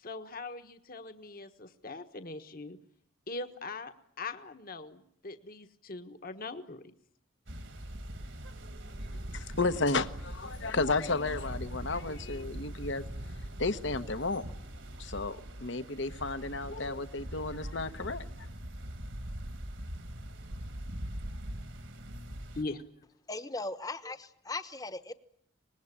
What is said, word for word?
So how are you telling me it's a staffing issue if I, I know that these two are notaries? Listen, because I tell everybody, when I went to U P S, they stamped it wrong. So maybe they finding out that what they doing is not correct. Yeah. And you know, I actually, I actually had an